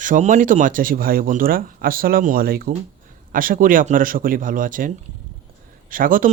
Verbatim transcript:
সম্মানিত মাছ চাষি ভাই ও বন্ধুরা, আসসালামু আলাইকুম। আশা করি আপনারা সকলেই ভালো আছেন। স্বাগতম